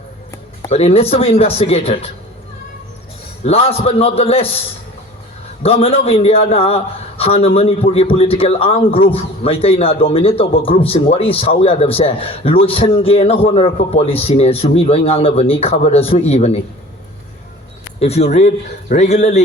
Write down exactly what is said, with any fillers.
But it needs to be investigated. Last but not the least, Government of India na Hana Manipur ki political arm group maitai na dominate over group sing wari sauya dab se loisan ge na honarak pa policy ne sumi loi ngang na bani khabar asu ibani. If you read regularly